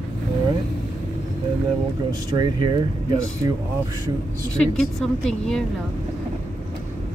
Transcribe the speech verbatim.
All right. And then we'll go straight here. You got a few offshoot streets. You should get something here, love.